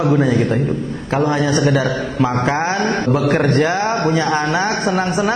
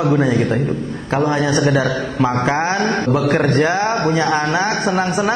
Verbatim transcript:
gunanya kita hidup? Kalau hanya sekedar makan, bekerja, punya anak, senang-senang,